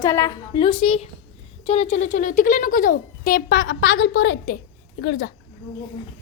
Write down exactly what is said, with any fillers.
चला लुसी, चलो चलो चलो तिकडे नको जाऊ, ते पा पागल पोर आहेत ते, इकडे जा.